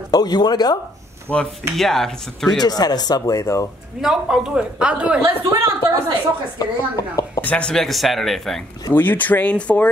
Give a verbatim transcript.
Oh, you want to go? Well, if, yeah, if it's the three. We just of had a Subway though. Nope, I'll do it. I'll do it. Let's do it on Thursday. This has to be like a Saturday thing. Will you train for it?